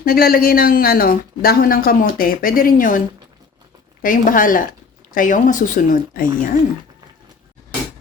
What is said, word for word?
naglalagay ng ano, dahon ng kamote, pwede rin yun. Kayong bahala. Kayong masusunod. Ayan.